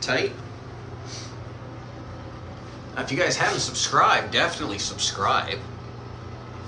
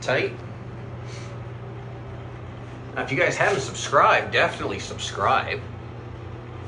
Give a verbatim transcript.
Tight. Now, if you guys haven't subscribed, definitely subscribe.